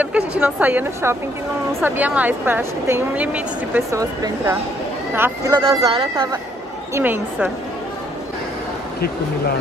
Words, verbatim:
Porque a gente não saía no shopping que não sabia mais, acho que tem um limite de pessoas pra entrar. A fila da Zara tava imensa. Que milagre.